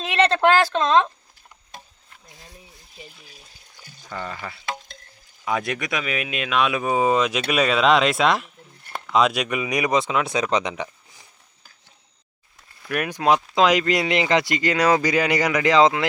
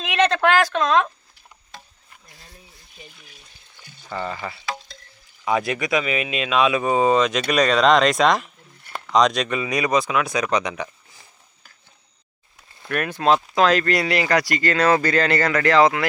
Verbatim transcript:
నీళ్ళైతే పోయేసుకున్నాం. ఆ జగ్గుతో మేము ఎన్ని నాలుగు జగ్గులే కదరా రైసా, ఆరు జగ్గులు నీళ్ళు పోసుకున్నాం అంటే సరిపోద్దంట. ఫ్రెండ్స్ మొత్తం అయిపోయింది, ఇంకా చికెన్ బిర్యానీ కానీ రెడీ అవుతుంది.